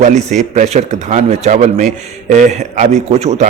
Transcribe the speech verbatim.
वाली से प्रेशर धान में चावल में अभी कुछ उतार